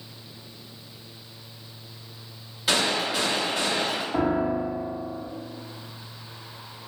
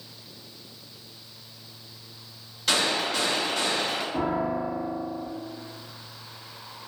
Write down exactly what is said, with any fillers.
(no speech)